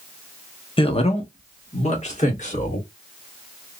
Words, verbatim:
Yeah, I don't much think so.